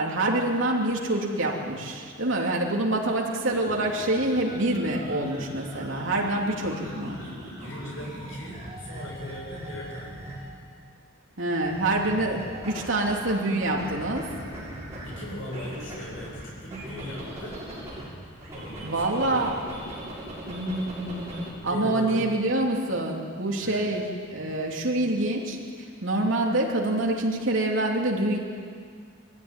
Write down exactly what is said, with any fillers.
Her birinden bir çocuk yapmış, değil mi? Yani bunun matematiksel olarak şeyi hep bir mi olmuş mesela? Her birinden bir çocuk mu? He, her birine üç tanesine büyü yaptınız. Vallahi ama o niye biliyor musun? Bu şey, e, şu ilginç. Normalde kadınlar ikinci kere evlendiğinde düğün